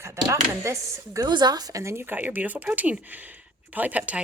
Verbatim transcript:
cut that off, and this goes off, and then you've got your beautiful protein, polypeptide.